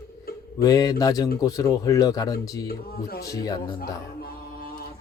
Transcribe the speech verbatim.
왜 낮은 곳으로 흘러가는지 묻지 않는다.